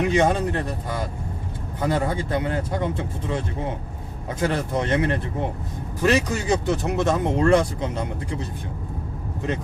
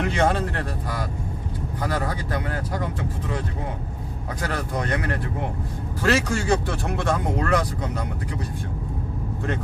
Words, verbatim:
달리하는 일에서 다 관할을 하기 때문에 차가 엄청 부드러워지고 악셀에서 더 예민해지고 브레이크 유격도 전부 다 한번 올라왔을 겁니다. 한번 느껴보십시오.